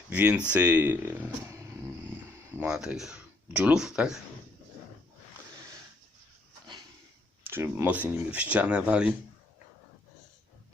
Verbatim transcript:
więcej ma tych dziulów, tak? Czyli mocniej nimi w ścianę wali.